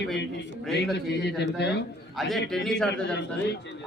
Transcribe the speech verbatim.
Brain లో changes జరుగుతాయో అదే టెన్నిస్ ఆడితే జరుగుతుంది.